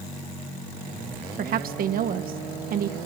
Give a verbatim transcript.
Perhaps they know us, and he